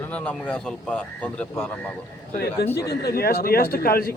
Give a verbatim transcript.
ನಮ್ಗೆ ಸ್ವಲ್ಪ ತೊಂದರೆ ಪ್ರಾರಂಭ ಆಗುತ್ತೆ.